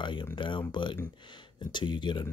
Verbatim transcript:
volume down button until you get a